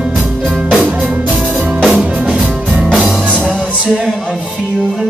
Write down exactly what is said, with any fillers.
I feel the